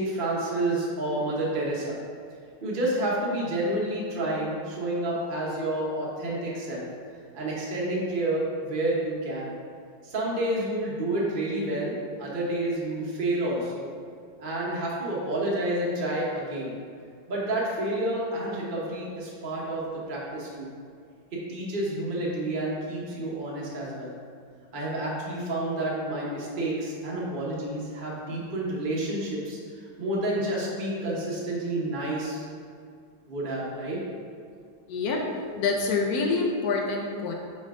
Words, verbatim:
Francis or Mother Teresa. You just have to be genuinely trying, showing up as your authentic self, and extending care where you can. Some days you will do it really well, other days you will fail also, and have to apologize and try again. But that failure and recovery is part of the practice too. It teaches humility and keeps you honest as well. I have actually found that my mistakes and apologies have deepened relationships more than just being consistently nice would have, right? Yep, that's a really important point.